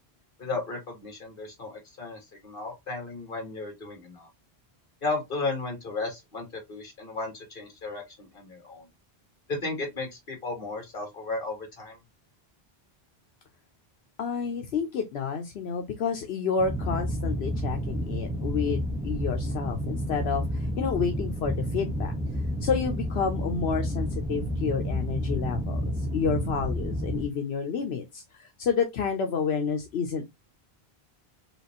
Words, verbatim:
Without recognition, there's no external signal telling when you're doing enough. You have to learn when to rest, when to push, and when to change direction on your own. Do you think it makes people more self-aware over time? I think it does, you know, because you're constantly checking in with yourself instead of, you know, waiting for the feedback. So you become more sensitive to your energy levels, your values, and even your limits. So that kind of awareness isn't